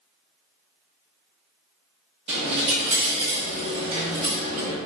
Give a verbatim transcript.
(no speech)